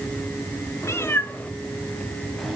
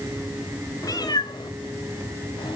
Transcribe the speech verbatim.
(no speech)